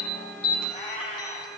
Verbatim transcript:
(no speech)